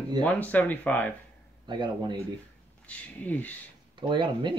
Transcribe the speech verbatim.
Yeah. one seventy-five. I got a one eighty. Jeez. Oh, I got a mini.